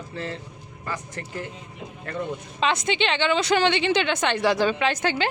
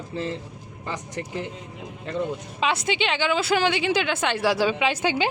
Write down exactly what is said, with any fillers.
আপনি পাঁচ থেকে এগারো বছর পাঁচ থেকে এগারো বছরের মধ্যে কিন্তু এটা সাইজ দেওয়া যাবে। প্রাইস থাকবে